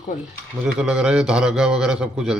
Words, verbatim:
मुझे तो लग रहा है धागा वगैरह सब कुछ जल